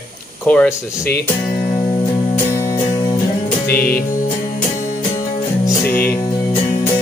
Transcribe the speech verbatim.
Chorus is C, D, C,